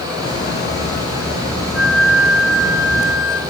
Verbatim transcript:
(no speech)